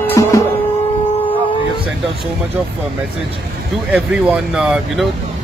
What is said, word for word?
They have sent out so much of uh, message to everyone, uh, you know,